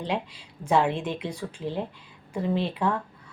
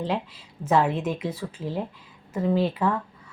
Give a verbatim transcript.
जाळी देखील सुटलेली आहे. तर मी एका